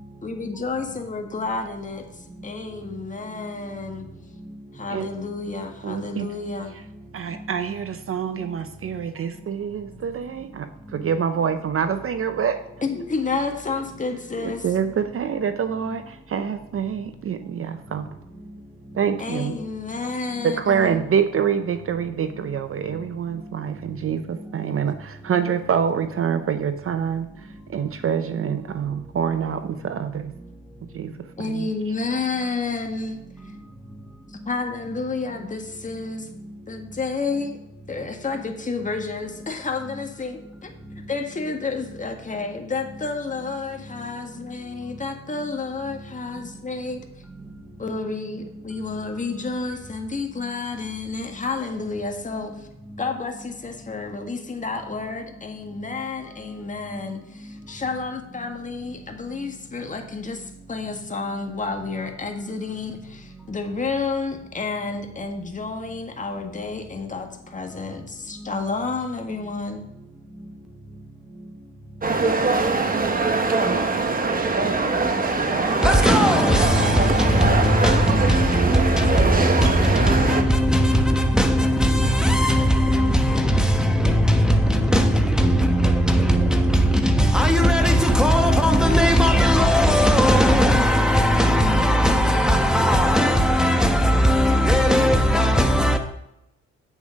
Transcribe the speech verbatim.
We rejoice and we're glad in it. Amen. Hallelujah. Hallelujah. I, I hear the song in my spirit. This is the day. I, forgive my voice. I'm not a singer, but no, it sounds good, sis. This is the day that the Lord has made. Yeah, yeah. So thank you. Amen. Declaring victory, victory, victory over everyone's life in Jesus' name, and a hundredfold return for your time and treasure and um, pouring out into others in Jesus' name. Amen. Hallelujah. This is the day. There, I feel like there are two versions. I was gonna sing. There are two. There's okay. That the Lord has made. That the Lord has made. We'll re, we will rejoice and be glad in it. Hallelujah. So God bless you, sis, for releasing that word. Amen. Amen. Shalom, family. I believe Spirit Led can just play a song while we are exiting the room and enjoying our day in God's presence. Shalom, everyone. Let's go! Are you ready to call upon the name of the